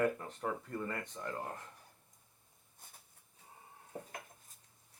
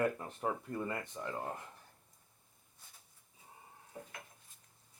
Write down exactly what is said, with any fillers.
Alright, now start peeling that side off.